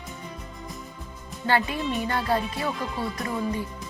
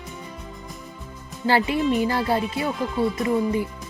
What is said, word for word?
నటి మీనా గారికి ఒక కూతురు ఉంది.